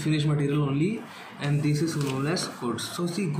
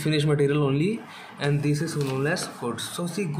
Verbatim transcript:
finished material only, and this is known as goods. So see,